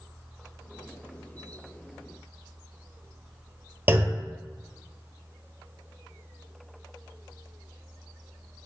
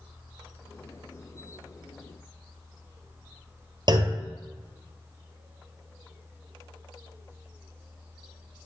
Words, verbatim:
(no speech)